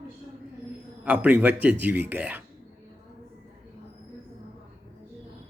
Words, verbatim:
આપણી વચ્ચે જીવી ગયા.